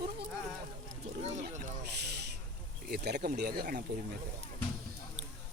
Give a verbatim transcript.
திறக்க முடியாது, ஆனால் பொறுமையாக